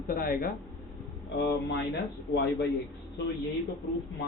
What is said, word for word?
Answer आएगा minus Y by x. सो यही तो प्रूफ